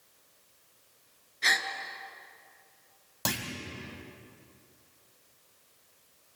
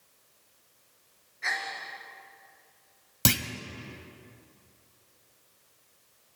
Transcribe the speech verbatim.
(no speech)